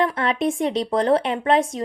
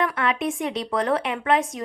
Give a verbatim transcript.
RTC డిపోలో employees